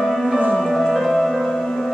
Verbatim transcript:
(no speech)